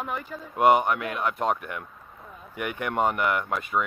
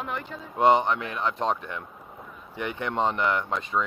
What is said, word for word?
know each other? Well, I mean, I've talked to him. Yeah, he came on uh, my stream.